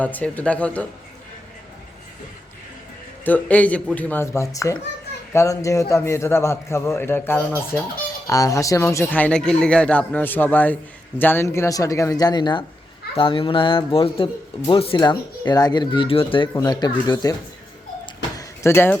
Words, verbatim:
আচ্ছা একটু দেখাও তো। তো এই যে পুঁটি মাছ ভাজছে, কারণ যেহেতু আমি এটাতে ভাত খাবো, এটার কারণ আছে। আর হাঁসের মাংস খাই না কি লিগা এটা আপনারা সবাই জানেন কিনা সঠিক আমি জানি না। তো আমি মনে হয় বলতে বলছিলাম এর আগের ভিডিওতে, কোনো একটা ভিডিওতে। তো যাই হোক,